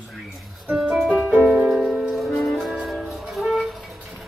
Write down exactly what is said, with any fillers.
(no speech)